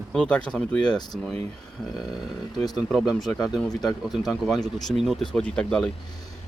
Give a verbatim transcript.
No to tak czasami tu jest, no i e, tu jest ten problem, że każdy mówi tak o tym tankowaniu, że to trzy minuty schodzi i tak dalej.